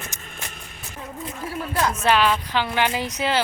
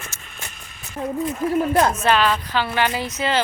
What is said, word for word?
जाखांनानैसो